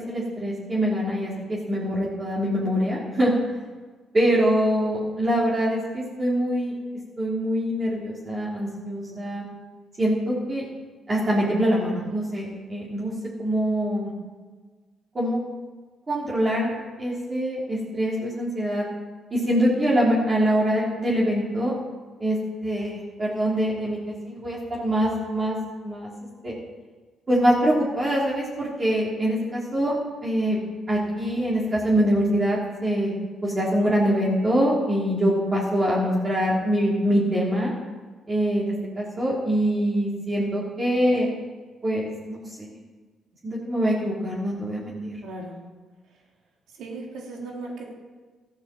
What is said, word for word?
el estrés que me gana y hace que se me borre toda mi memoria. Pero la verdad es que estoy muy, estoy muy nerviosa, ansiosa. Siento que hasta me tiembla la mano. No sé, eh, no sé cómo, cómo controlar ese estrés o esa ansiedad. Y siento que a la, a la hora del evento, este, perdón, de, de mi tesis, voy a estar más, más, más, este, pues más preocupada, ¿sabes? Porque en este caso, eh, aquí, en este caso en mi universidad, se, pues se hace un gran evento y yo paso a mostrar mi, mi tema, eh, en este caso, y siento que, pues, no sé, siento que me voy a equivocar, no te voy a mentir. Claro. Sí, pues es normal que